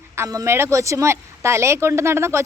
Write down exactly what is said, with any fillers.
അമ്മമ്മയുടെ കൊച്ചുമോൻ തലയെ കൊണ്ട് നടന്ന കൊച്ചു